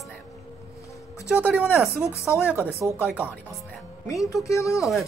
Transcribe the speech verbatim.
ね。口当たりはね、すごく爽やかで爽快感ありますね。ミント系のようなね、